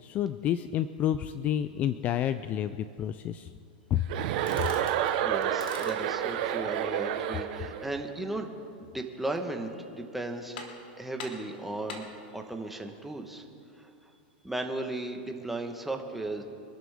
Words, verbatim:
So this improves the entire delivery process. Yes, that is so true, and I agree. And you know, deployment depends heavily on automation tools. Manually deploying software